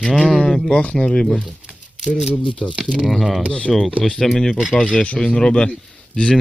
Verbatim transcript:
А, пахне риба. Перероблю так. Ага, все, ось це мені показує, що він робить.